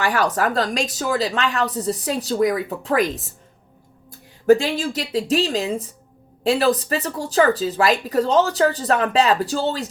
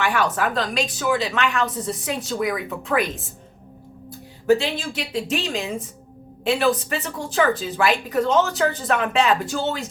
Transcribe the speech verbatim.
my house. I'm going to make sure that my house is a sanctuary for praise. But then you get the demons in those physical churches, right? Because all the churches aren't bad, but you always